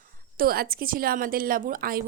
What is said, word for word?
তো আজকে ছিল আমাদের লাবুর আই